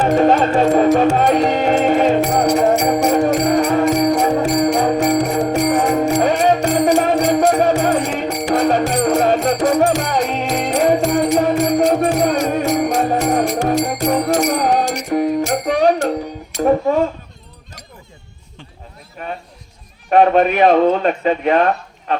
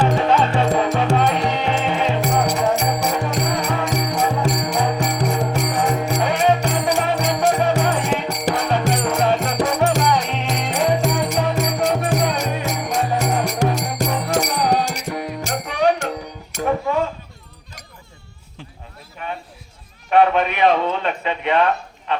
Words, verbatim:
कारभारी आहो, लक्षात घ्या,